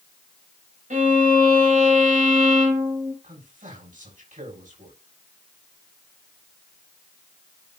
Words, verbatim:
Confound such careless work.